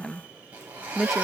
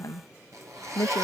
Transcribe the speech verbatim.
Me too.